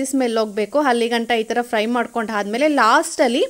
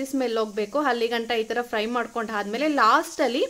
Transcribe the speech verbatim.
ಮೇಲೆ ಹೋಗಬೇಕು. ಅಲ್ಲಿ ಗಂಟ ಈ ತರ ಫ್ರೈ ಮಾಡ್ಕೊಂಡು ಆದ್ಮೇಲೆ ಲಾಸ್ಟ್ ಅಲ್ಲಿ